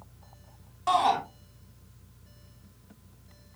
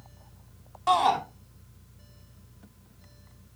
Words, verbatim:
Ah!